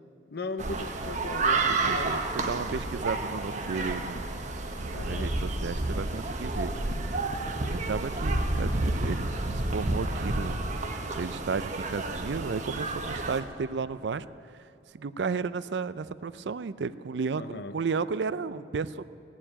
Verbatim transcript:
Não, não vou te Você dá uma pesquisada no nome dele nas redes sociais que você vai conseguir ver. Ele estava aqui, ele se formou aqui, no, fez estágio aqui em Casa Dia, aí começou no estágio que teve lá no Vasco, seguiu carreira nessa, nessa profissão aí. Teve com o Lianco. Com o Lianco ele era um perso